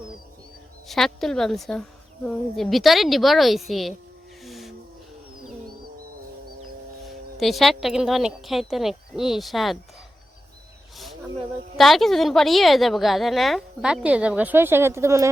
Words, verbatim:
শাক তুল বানছ ভিতরে বড় হয়েছে তো এই শাকটা কিন্তু অনেক খাইতে অনেক ই স্বাদ তার কিছুদিন পরে ই হয়ে যাবো গা তাই না বাতি হয়ে যাবো গা সরিষা খেতে তো মনে